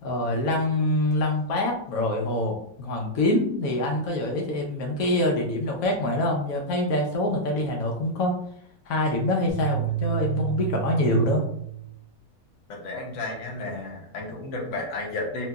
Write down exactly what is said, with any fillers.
ờ, Lăng Lăng Bác rồi Hồ Hoàn Kiếm. Thì anh có gợi ý cho em những cái ờ, địa điểm nào khác ngoài đó không? Giờ em thấy đa số người ta đi Hà Nội cũng có hai điểm đó hay sao, chứ em không biết rõ nhiều nữa. Mình để anh trai nhé, là anh cũng được bạn anh dẫn đi